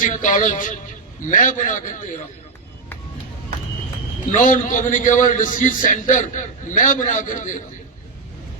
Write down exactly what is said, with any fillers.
College मैं बना के दे रहा हूँ, नॉन कम्युनिकेबल डिसीज सेंटर मैं बना कर दे रहा हूँ।